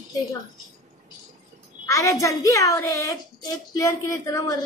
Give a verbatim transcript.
देखो, अरे जल्दी आओ रे, एक एक प्लेयर के लिए इतना मर